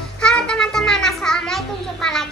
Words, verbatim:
Halo teman-teman, assalamualaikum, jumpa lagi